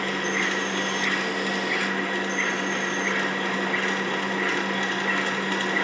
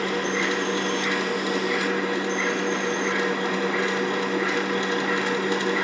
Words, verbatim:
(no speech)